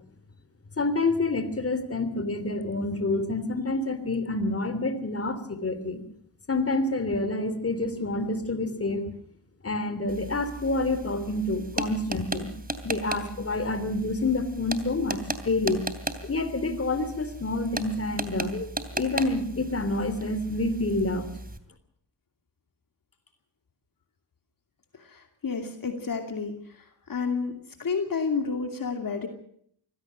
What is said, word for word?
Sometimes the lecturers then forget their own rules, and sometimes I feel annoyed but laugh secretly. Sometimes I realize they just want us to be safe, and uh, they ask, "Who are you talking to?" constantly. They ask, "Why are you using the phone so much daily?" Yet they call us for small things, and uh, even if it annoys us, we feel loved. Yes, exactly. And screen time rules are very